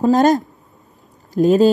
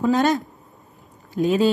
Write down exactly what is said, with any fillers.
కొన్నారా? లేదే.